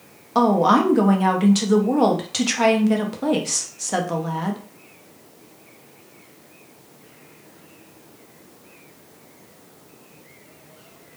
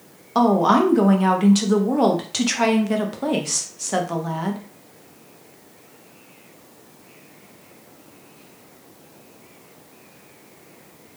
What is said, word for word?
"Oh, I'm going out into the world to try and get a place," said the lad.